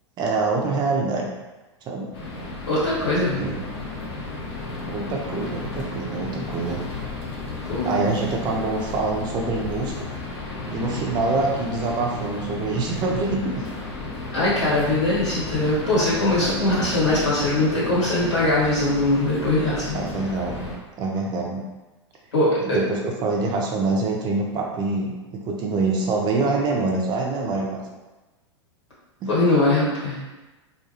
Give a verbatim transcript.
É a outra realidade, sabe? Outra coisa, pô. Outra coisa, outra coisa, outra coisa. Pô, Aí a gente acabou falando sobre música e no final ela aqui desabafando sobre isso. ai, cara, a vida é isso, entendeu? Pô, você começou com Racionais, parceiro, não tem como você não pagar a visão do mundo depois de É Racionais. verdade, é verdade. Pô, é- Depois que eu falei de Racionais, eu entrei no papo e, e continuei. Só veio as memórias, só as memórias. pô, não é, rapaz.